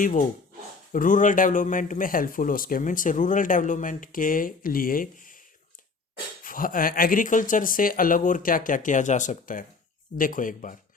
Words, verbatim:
वो rural development में helpful हो सके। मीन्स रूरल डेवलपमेंट के लिए एग्रीकल्चर से अलग और क्या क्या किया जा सकता है। देखो एक बार